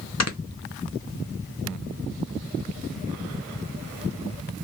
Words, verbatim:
(no speech)